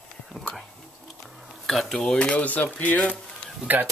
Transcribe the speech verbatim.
Okay. Got the Oreos up here. We got